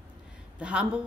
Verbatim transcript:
The humble